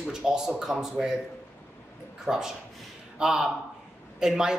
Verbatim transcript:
which also comes with corruption. Um, in my